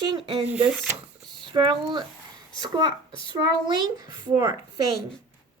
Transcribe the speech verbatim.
and the swirl, swirl, swirling for fame.